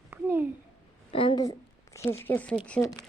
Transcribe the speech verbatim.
Bu ne? Ben de keşke saçı